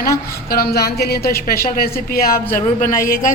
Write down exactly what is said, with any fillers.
है ना। तो रमज़ान के लिए तो स्पेशल रेसिपी है, आप ज़रूर बनाइएगा।